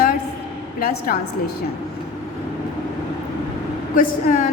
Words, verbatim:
plus translation. Question